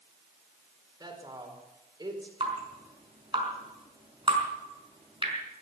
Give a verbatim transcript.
That's all. It's